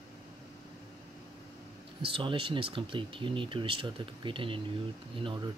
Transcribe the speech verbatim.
Installation is complete. You need to restore the computer in, you, in order